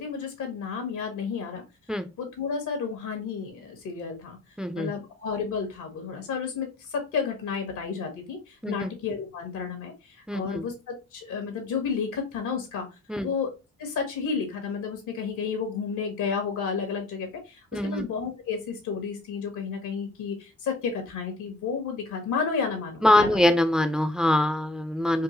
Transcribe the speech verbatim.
मुझे उसका नाम याद नहीं आ रहा। हुँ। वो थोड़ा-सा रूहानी सीरियल था, हुँ, हुँ। मतलब हॉरिबल था वो थोड़ा-सा और उसमें सत्य घटनाएँ बताई जाती थी, हुँ, हुँ। नाटकीय रूपांतरण में हुँ, और वो हुँ। सच अ, मतलब जो भी लेखक था ना उसका, हुँ। वो उसने सच ही लिखा था मतलब उसने कहीं-कहीं वो घूमने गया होगा अलग-अलग जगह पे, हुँ, उसके पास हुँ। बहुत ऐसी स्टोरीज़ थी जो कहीं न कहीं की सत्य कथाएँ थी, वो वो दिखा मानो या ना मानो। मानो या ना मानो, हाँ, मानो